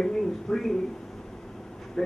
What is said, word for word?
स्त्री